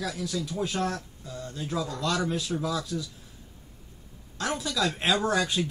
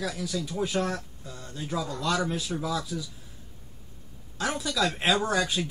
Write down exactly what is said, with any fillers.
Got Insane Toy Shop. Uh, they drop a lot of mystery boxes. I don't think I've ever actually